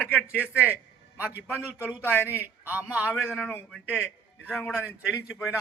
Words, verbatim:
market చేస్తే మాకు ఇబ్బందులు కలుగుతాయని ఆ అమ్మ ఆవేదనను వింటే నిజంగా కూడా నేను చెలించిపోయినా